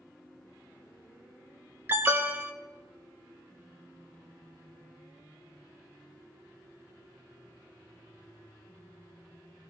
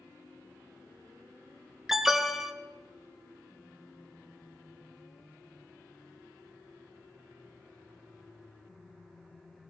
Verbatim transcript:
(no speech)